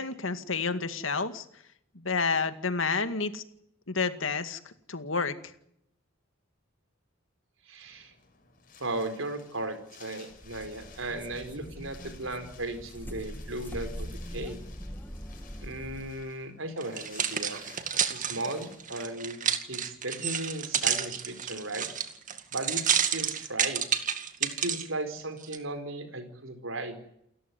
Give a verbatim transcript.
can stay on the shelves, but the man needs the desk to work. Oh, you're correct, uh, Nadia. And I'm looking at the blank page in the blue note of the game. Mm, I have an idea. It's small and it's definitely in science fiction, right? But it feels right. It feels like something only I could write.